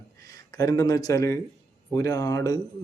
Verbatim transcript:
കാര്യം എന്താണെന്ന് വെച്ചാൽ ഒരാട്